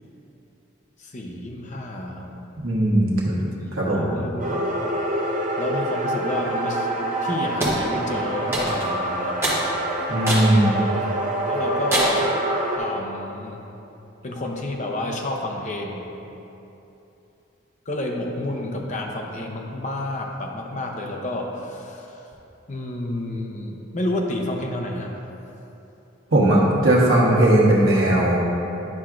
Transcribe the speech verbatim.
สี่ยี่สิบห้าอืมครับผมแล้วมีความรู้สึกว่าพี่หาไม่เจออืมแล้วเราก็เป็นคนที่แบบว่าชอบฟังเพลงก็เลยหมกมุ่นกับการฟังเพลงมากๆแบบมากๆเลยแล้วก็อืมไม่รู้ว่าตีฟังเพลงแนวไหนนะผมอ่ะจะฟังเพลงเป็นแนว